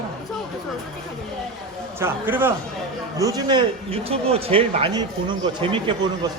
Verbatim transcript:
무서워 무서워 솔직하게. 자 그러면 요즘에 유튜브 제일 많이 보는 거 재밌게 보는 거